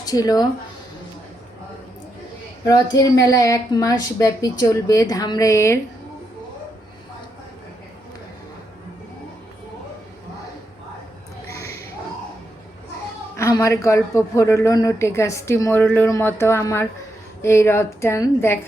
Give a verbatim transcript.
ছিল রথের মেলা এক মাস ব্যাপী চলবে ধামরাইয়ের আমার গল্প ফরলো নোটে গাছটি মরলোর মতো আমার এই রথটান দেখ